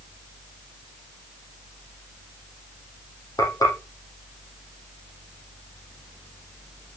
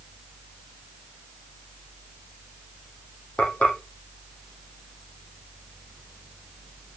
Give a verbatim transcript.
(no speech)